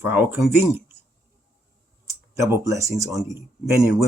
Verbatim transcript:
for our convenience. Double blessings on the men and women